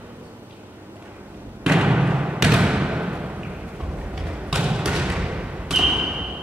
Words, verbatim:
(no speech)